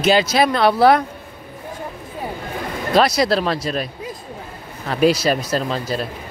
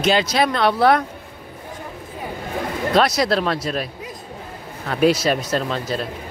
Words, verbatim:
Gerçek mi abla? Çok güzel. Kaç liradır mancarı? beş lira. Ha beş liraymış mancarı.